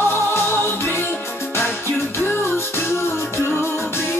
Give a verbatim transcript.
Hold me like you used to do me.